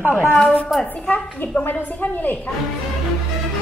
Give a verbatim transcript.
เป่าเป่าเปิดสิคะหยิบลงมาดูสิคะมีอะไรอีกคะ